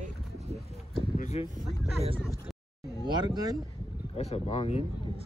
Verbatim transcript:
Mm-hmm. Water gun? That's a bonging.